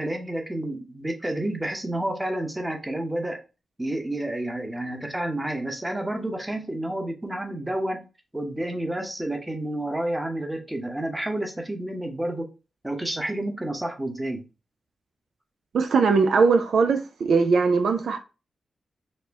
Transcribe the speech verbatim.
كلامي، لكن بالتدريج بحس ان هو فعلا سمع الكلام وبدا يعني يتفاعل معايا. بس انا برضو بخاف ان هو بيكون عامل دون قدامي بس، لكن من ورايا عامل غير كده. انا بحاول استفيد منك برضو، لو تشرحي لي ممكن اصاحبه ازاي. بص انا من اول خالص يعني بنصح